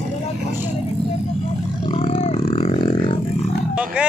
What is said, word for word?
Oke.